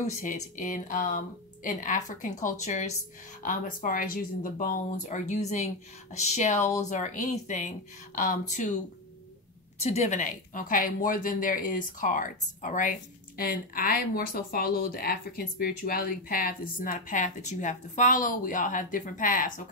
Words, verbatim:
rooted in um, in African cultures, um, as far as using the bones or using uh, shells or anything um, to to divinate, okay, more than there is cards, all right? And I more so follow the African spirituality path. This is not a path that you have to follow. We all have different paths, okay?